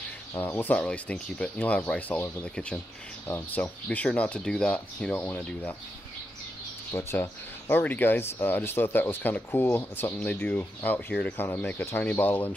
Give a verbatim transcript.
Uh, well, it's not really stinky, but you'll have rice all over the kitchen. Um, so be sure not to do that. You don't want to do that. But uh, alrighty guys, uh, I just thought that was kind of cool. It's something they do out here to kind of make a tiny bottle in